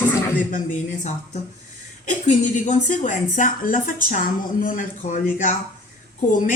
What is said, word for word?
sarebbe bene, esatto, e quindi di conseguenza la facciamo non alcolica, come